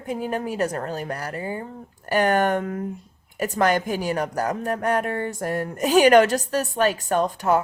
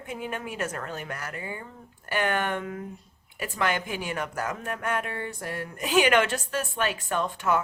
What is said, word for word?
opinion of me doesn't really matter. Um, it's my opinion of them that matters, and, you know, just this, like, self-talk